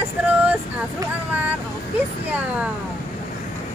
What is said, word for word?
terus Asrul Anwar Official.